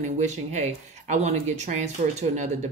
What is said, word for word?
and wishing, hey, I want to get transferred to another department.